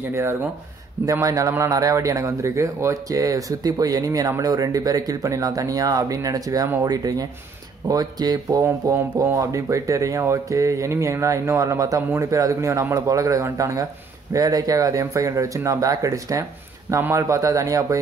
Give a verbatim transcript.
வேண்டியதாக இருக்கும். இந்த மாதிரி நிலமெல்லாம் நிறையா வாட்டி எனக்கு வந்திருக்கு. ஓகே, சுற்றி போய் எனிமையை நம்மளே ஒரு ரெண்டு பேரை கில் பண்ணிடலாம் தனியாக அப்படின்னு நினச்சி வேகமாக ஓடிட்டுருக்கேன். ஓகே, போவோம் போவோம் போவோம் அப்படின்னு போயிட்டு இருக்கேன். ஓகே, எனிமி எங்கன்னா இன்னும் வரல பார்த்தா மூணு பேர் அதுக்குள்ளேயும் நம்மளை பழகிறது வந்துட்டானுங்க. வேலைக்காக அது எம் ஃபைவ் ஹண்ட்ரட் வச்சு நான் பேக் அடிச்சிட்டேன். நம்மால் பார்த்தா தனியாக போய்